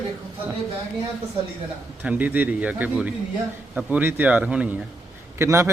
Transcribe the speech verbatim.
ਦੇਖੋ ਥੱਲੇ ਬਹਿ ਗਏ ਆ ਤਸੱਲੀ ਦੇ ਨਾਲ। ਠੰਡੀ ਧੀਰੀ ਆ ਕਿ ਪੂਰੀ? ਆ ਪੂਰੀ ਤਿਆਰ ਹੋਣੀ ਆ। ਕਿੰਨਾ